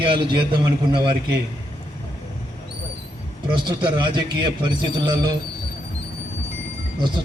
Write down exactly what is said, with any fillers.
చేద్దాం అనుకున్న వారికి ప్రస్తుత రాజకీయ పరిస్థితులలో